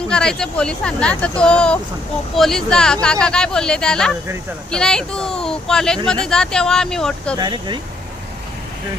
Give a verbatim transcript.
करायचं पोलिसांना तर तो पोलीस काका काय बोलले त्याला की नाही तू कॉलेजमध्ये जा तेव्हा आम्ही वोट करू.